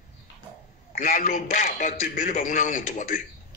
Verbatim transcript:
Na loba ba tebele ba munanga muto babe.